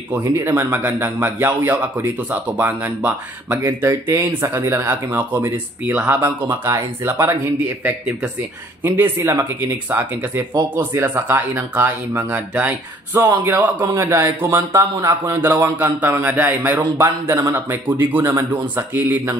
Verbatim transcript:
ko, hindi naman magandang magyaw-yaw ako dito sa atubangan ba, mag-entertain sa kanila ng aking mga comedy spiel habang kumakain sila. Parang hindi effective kasi hindi sila makikinig sa akin kasi focus sila sa kain ng kain mga day. So, ang ginawa ko mga day, kumanta muna ako ng dalawang kanta mga day. Mayroong banda naman at may kudigo naman doon sa kilid ng